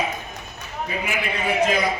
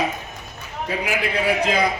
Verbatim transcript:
ಕರ್ನಾಟಕ ರಾಜ್ಯ